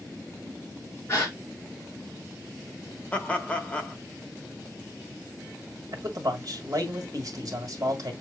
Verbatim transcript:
I put the bunch, laden with beasties, on a small table.